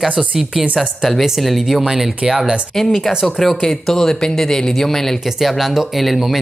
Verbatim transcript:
caso sí piensas tal vez en el idioma en el que hablas. En mi caso creo que todo depende del idioma en el que esté hablando en el momento.